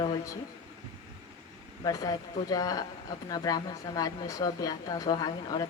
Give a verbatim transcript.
रहल छी। बरसाइत पूजा अपना ब्राह्मण समाज में सब ब्याहता सुहागिन औरत